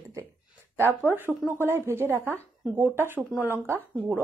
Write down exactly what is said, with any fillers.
দিতে। তারপর শুকনো খোলায় ভেজে রাখা গোটা শুকনো লঙ্কা গুঁড়ো